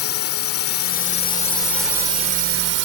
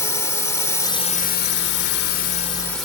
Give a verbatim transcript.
(no speech)